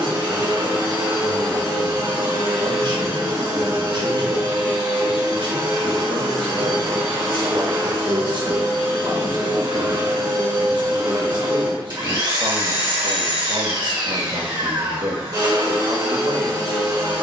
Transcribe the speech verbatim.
Antes do dia, o dia inteiro vai estar composto about uh, those great hills and suns, uh, suns like that we can build. But the waves